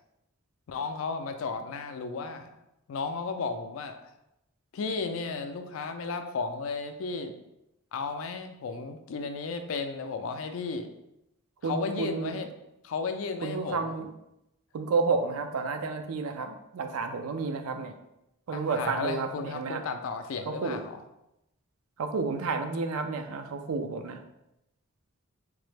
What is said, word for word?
น้องเขามาจอดหน้ารั้วน้องเขาก็บอกผมว่าพี่เนี่ยลูกค้าไม่รับของเลยพี่เอาไหมผมกินอันนี้ไม่เป็นแต่ผมเอาให้พี่เขาก็ยื่นไว้ให้เขาก็ยื่นไว้ให้ผมคุณโกหกนะครับต่อหน้าเจ้าหน้าที่นะครับหลักฐานผมก็มีนะครับเนี่ยตำรวจฟังเลยครับคุณครับตัดต่อเสียงเขาขู่เขาขู่ผมถ่ายเมื่อกี้นะครับเนี่ยเขาขู่ผมนะ